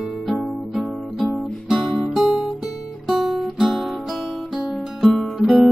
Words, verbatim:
(no speech)